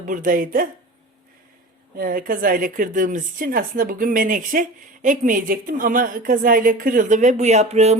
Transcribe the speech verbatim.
buradaydı. Ee, kazayla kırdığımız için aslında bugün menekşe ekmeyecektim ama kazayla kırıldı ve bu yaprağım